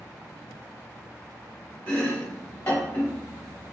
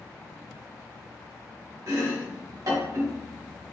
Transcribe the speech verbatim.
(no speech)